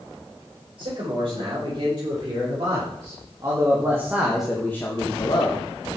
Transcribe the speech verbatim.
Sycamores now begin to appear in the bottoms, although of less size than we shall meet below.